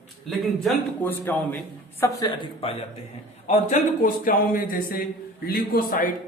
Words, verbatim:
लेकिन जंतु कोशिकाओं में सबसे अधिक पाए जाते हैं। और जंतु कोशिकाओं में जैसे ल्यूकोसाइट